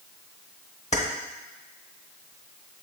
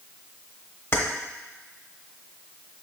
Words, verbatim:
(no speech)